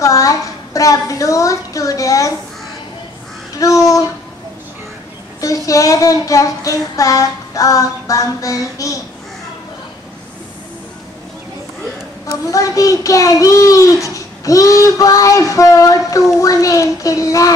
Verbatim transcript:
called Prablu students through to share interesting facts of bumblebee. Bumblebee carries three by four to one inch in length.